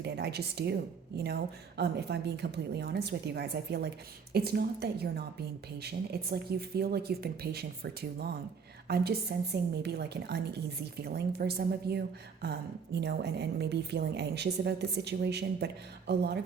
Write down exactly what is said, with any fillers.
I just do, you know, um, if I'm being completely honest with you guys. I feel like it's not that you're not being patient. It's like you feel like you've been patient for too long. I'm just sensing maybe like an uneasy feeling for some of you, um, you know, and, and maybe feeling anxious about the situation. But a lot of